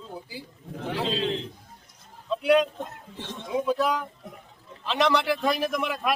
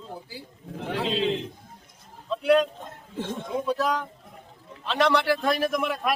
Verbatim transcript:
હોતી નથી. એટલે હું બધા આના માટે થઈને તમારા